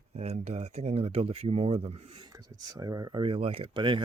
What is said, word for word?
And uh, I think I'm going to build a few more of them because it's I, I really like it. But anyhow.